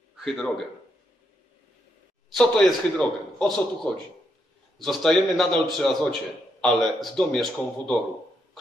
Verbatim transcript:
Hydrogen. Co to jest hydrogen? O co tu chodzi? Zostajemy nadal przy azocie, ale z domieszką wodoru.